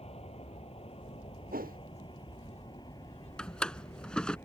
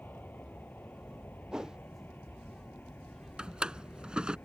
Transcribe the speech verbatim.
(no speech)